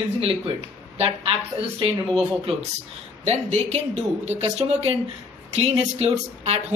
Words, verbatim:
cleansing liquid that acts as a stain remover for clothes. Then they can do, the customer can clean his clothes at home.